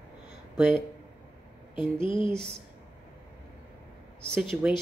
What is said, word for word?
But in these situations,